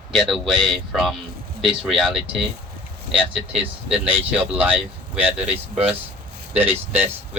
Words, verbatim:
get away from this reality, as it is the nature of life, where there is birth, there is death.